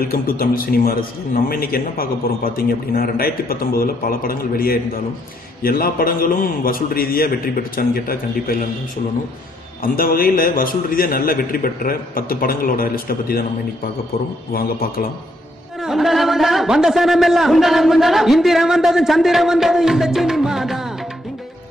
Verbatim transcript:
Welcome to Tamil cinema ரசிகன். நம்ம இன்னைக்கு என்ன பார்க்க போறோம் பாத்தீங்க அப்படின்னா, ரெண்டாயிரத்தி பத்தொன்பதுல பல படங்கள் வெளியே இருந்தாலும் எல்லா படங்களும் வசூல் ரீதியா வெற்றி பெற்றுச்சான்னு கேட்டா கண்டிப்பா இல்லைன்னு சொல்லணும். அந்த வகையில வசூல் ரீதியா நல்ல வெற்றி பெற்ற பத்து படங்களோட லிஸ்ட்டை பத்தி தான் நம்ம இன்னைக்கு பார்க்க போறோம். வாங்க பார்க்கலாம்.